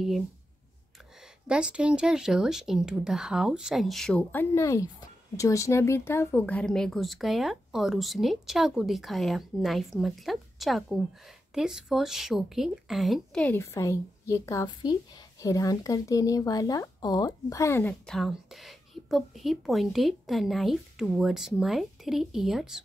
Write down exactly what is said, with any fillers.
The stranger rushed into the house and showed a knife. जो अजनबी था वो घर में घुस गया और उसने चाकू दिखाया. नाइफ मतलब चाकू. This was shocking and terrifying. ये काफ़ी हैरान कर देने वाला और भयानक था. He, he pointed the knife towards my three years